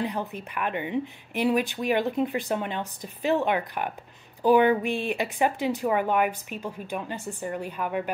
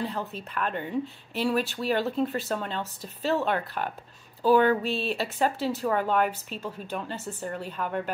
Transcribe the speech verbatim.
unhealthy pattern in which we are looking for someone else to fill our cup, or we accept into our lives people who don't necessarily have our best